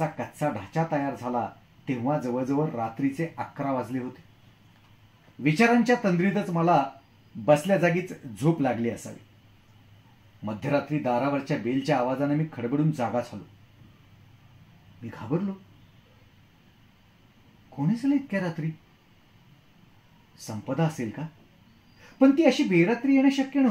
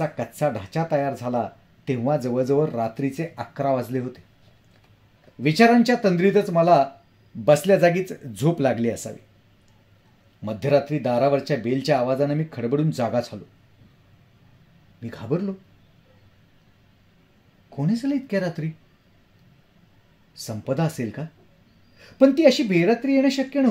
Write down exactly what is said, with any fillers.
कच्चा ढाचा तयार झाला तेव्हा जवळजवळ रात्रीचे अकरा वाजले होते. विचारांच्या तंद्रीतच मला बसल्या जागीच झोप लागली असावी. मध्यरात्री दारावरच्या बेलच्या आवाजाने मी खडबडून जागा झालो. मी घाबरलो. कोणी झालं इतक्या रात्री? संपदा असेल का? पण ती अशी बेरात्री येणं शक्य नव्हतं.